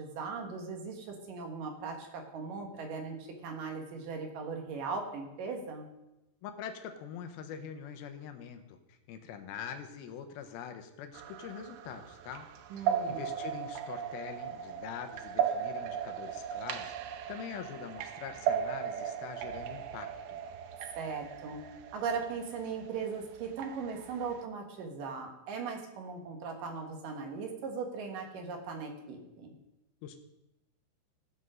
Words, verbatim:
Existe assim alguma prática comum para garantir que a análise gere valor real para a empresa? Uma prática comum é fazer reuniões de alinhamento entre análise e outras áreas para discutir resultados, tá? Hum, Investir em storytelling de dados e definir indicadores claros também ajuda a mostrar se a análise está gerando impacto. certo. Agora pensando em empresas que estão começando a automatizar, é mais comum contratar novos analistas ou treinar quem já está na equipe?